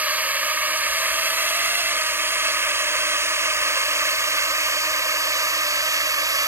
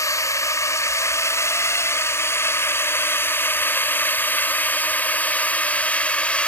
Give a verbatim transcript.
(no speech)